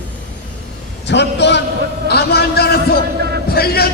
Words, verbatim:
저 또한 암환자로서 팔 년